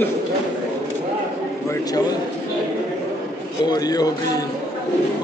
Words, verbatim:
white चावल और ये हो गई